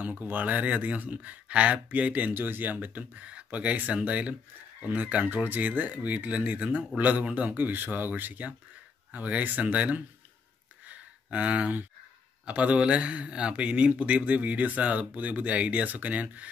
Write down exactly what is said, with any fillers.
നമുക്ക് വളരെയധികം ഹാപ്പി ആയിട്ട് എൻജോയ് ചെയ്യാൻ പറ്റും. അപ്പോൾ ഗൈസ് എന്തായാലും ഒന്ന് കൺട്രോൾ ചെയ്ത് വീട്ടിൽ തന്നെ ഇരുന്ന് ഉള്ളത് കൊണ്ട് നമുക്ക് വിഷു ആഘോഷിക്കാം. അപ്പോൾ ഗൈസ് എന്തായാലും അപ്പോൾ അതുപോലെ അപ്പോൾ ഇനിയും പുതിയ പുതിയ വീഡിയോസ് പുതിയ പുതിയ ഐഡിയാസൊക്കെ ഞാൻ